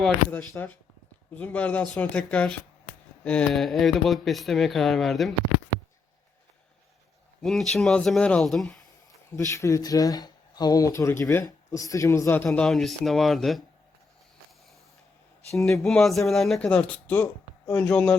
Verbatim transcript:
Arkadaşlar, uzun bir aradan sonra tekrar e, evde balık beslemeye karar verdim. Bunun için malzemeler aldım. Dış filtre, hava motoru gibi. Isıtıcımız zaten daha öncesinde vardı. Şimdi bu malzemeler ne kadar tuttu? Önce onları